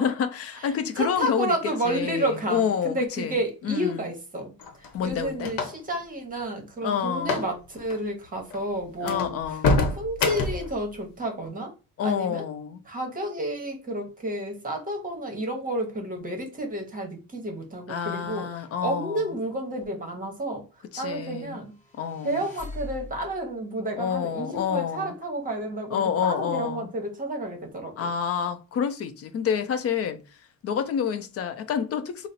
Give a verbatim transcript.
아 그치. 차 그런 경우도 타고라도 있겠지. 멀리로 가. 어, 근데 그치. 그게 음. 이유가 있어. 뭔데 뭔데? 요새는 시장이나 그런 어. 동네 마트를 가서 뭐 어, 어. 품질이 더 좋다거나 아니면 어. 가격이 그렇게 싸다거나 이런 거를 별로 메리트를 잘 느끼지 못하고 그리고 아, 어. 없는 물건들이 많아서 그치. 나는 그냥 어. 대형마트를 다른 뭐 내가 한 어, 이십 분의 어. 차를 타고 가야 된다고 어, 해서 다른 어, 어. 대형마트를 찾아가게 되더라고. 아, 그럴 수 있지. 근데 사실 너 같은 경우에는 진짜 약간 또 특수